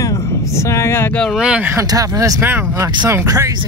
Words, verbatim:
So I gotta go run on top of this mountain like something crazy.